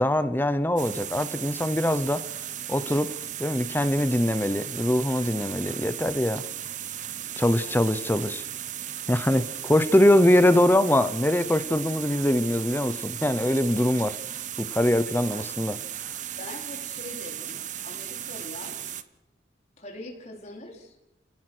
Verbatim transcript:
Daha yani ne olacak? Artık insan biraz da oturup değil mi, bir kendini dinlemeli, ruhunu dinlemeli. Yeter ya. Çalış, çalış, çalış. Yani koşturuyoruz bir yere doğru ama nereye koşturduğumuzu biz de bilmiyoruz, biliyor musun? Yani öyle bir durum var bu kariyer planlamasında. Ben hep şey dedim, Amerikalılar parayı kazanır